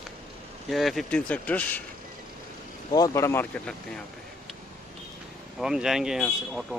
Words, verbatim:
यह है fifteen sector, बहुत बड़ा मार्केट लगते हैं यहाँ पे। अब हम जाएंगे यहाँ से ऑटो